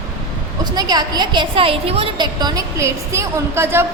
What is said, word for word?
उसने क्या किया, कैसे आई थी वो जो टेक्टोनिक प्लेट्स थी उनका जब